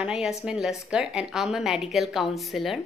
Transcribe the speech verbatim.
Ana Yasmin Laskar, and I'm a medical counselor.